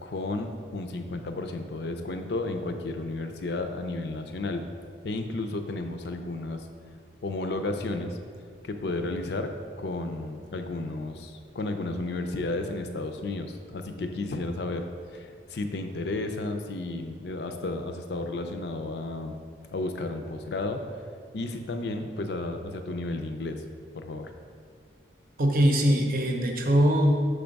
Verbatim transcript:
con un cincuenta por ciento de descuento en cualquier universidad a nivel nacional, e incluso tenemos algunas homologaciones que puede realizar con, algunos, con algunas universidades en Estados Unidos. Así que quisiera saber si te interesa, si hasta has estado relacionado a, a buscar un posgrado, y si también pues a, hacia tu nivel de inglés, por favor. Ok, sí, eh, de hecho